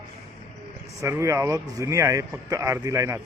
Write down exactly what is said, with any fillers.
सर्व आवक जुनी आहे, फक्त अर्धी लाईन आता